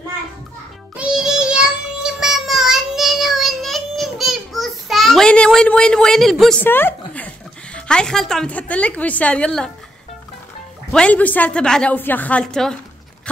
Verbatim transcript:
وين وين وين وين البوشان؟ هاي خالته عم تحط لك بوشان. يلا وين البوشان تبع رؤوف يا خالته؟